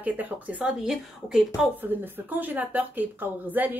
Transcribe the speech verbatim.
كيطيحوا اقتصاديين وكيبقاو في الكونجيلاتور كيبقاو غزالين